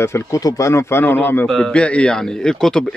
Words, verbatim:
في الكتب في انواع في انواع بتبيع ايه يعني؟ ايه الكتب